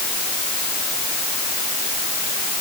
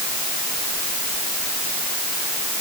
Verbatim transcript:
(no speech)